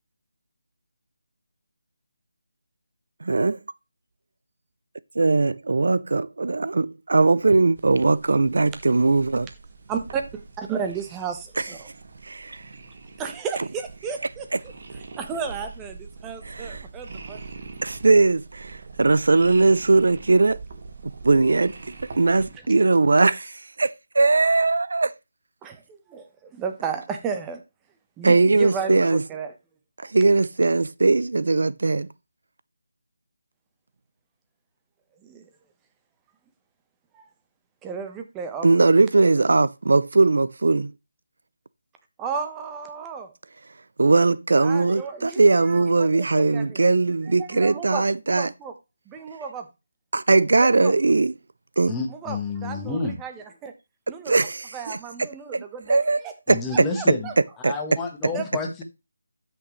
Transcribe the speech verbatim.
Huh? It said, welcome. I'm, I'm opening for welcome back to move up. I'm not even admin in this house, so I'm not admin in this house. So what the fuck? Sis, Rasulullah Surah kira, Bunyat kira, Nas kira, wah. That Are you you gonna right stay on, before that. are you gonna stay on stage or to go ahead? Can I replay off? No, replay is off. Makful, makful. Oh, Welcome. ah, you, What you, ya you, move up, you habib qalbi. Kira move up, ta'al, move ta'al. up, move. Bring move up, up. I Bring gotta move, eat. move up. That no Mm-hmm. haja. No, no, okay, I'm no, no, the good deck. Just listen. I want no parts.